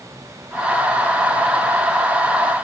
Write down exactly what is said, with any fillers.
(no speech)